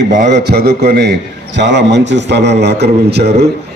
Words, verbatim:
బాగా చదువుకొని చాలా మంచి స్థానాలను ఆక్రమించారు.